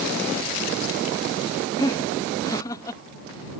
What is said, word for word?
(no speech)